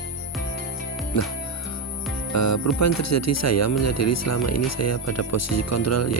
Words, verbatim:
Nah, perubahan terjadi saya menyadari selama ini saya pada posisi kontrol,